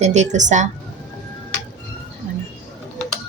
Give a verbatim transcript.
natin dito sa ano,